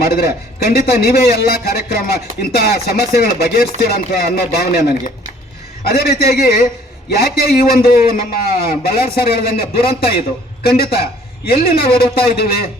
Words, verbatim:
ಮಾಡಿದ್ರೆ ಖಂಡಿತ ನೀವೇ ಎಲ್ಲ ಕಾರ್ಯಕ್ರಮ ಇಂತಹ ಸಮಸ್ಯೆಗಳು ಬಗೆಹರಿಸ್ತೀರಂತ ಅನ್ನೋ ಭಾವನೆ ನನಗೆ. ಅದೇ ರೀತಿಯಾಗಿ ಯಾಕೆ ಈ ಒಂದು ನಮ್ಮ ಬಳ್ಳಾರಿ ಸರ್ ಹೇಳ್ದಂಗೆ ದುರಂತ ಇದು, ಖಂಡಿತ ಎಲ್ಲಿ ನಾವು ಹೊರಡ್ತಾ ಇದ್ದೀವಿ,